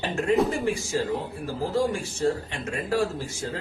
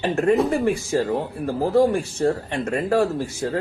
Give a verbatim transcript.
and ரெண்டு மிக்சரும் இந்த முதல் மிக்சர் அண்ட் ரெண்டாவது மிக்சர்